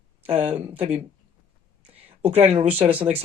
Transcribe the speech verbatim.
e, tabii Ukrayna ile Rusya arasındaki